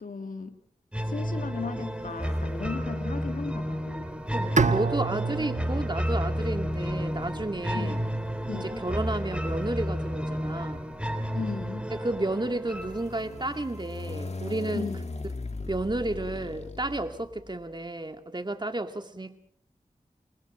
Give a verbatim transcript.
좀 심심하긴 하겠다. 이런 생각을 하긴 한 것 같아. 너도 아들이 있고 나도 아들인데 나중에 이제 음. 결혼하면 며느리가 들어오잖아. 음. 근데 그 며느리도 누군가의 딸인데 우리는 음. 그 며느리를 딸이 없었기 때문에 내가 딸이 없었으니